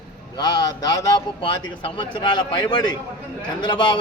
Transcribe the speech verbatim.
దాదాపు పాతిక సంవత్సరాల పైబడి చంద్రబాబు